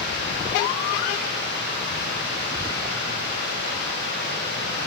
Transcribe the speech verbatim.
(no speech)